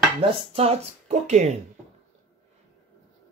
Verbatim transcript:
Let's start cooking.